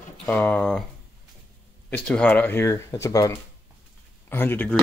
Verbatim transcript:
Uh, it's too hot out here. It's about one hundred degrees.